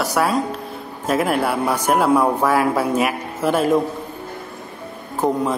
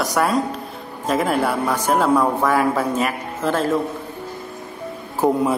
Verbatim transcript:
sáng, và cái này là mà sẽ là màu vàng vàng nhạt ở đây luôn, cùng